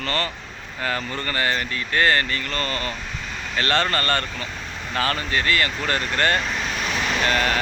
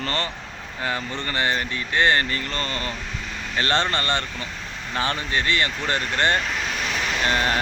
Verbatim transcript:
முருகனை வேண்டிக்கிட்டு நீங்களும் எல்லோரும் நல்லா இருக்கணும். நானும் சரி, என் கூட இருக்கிற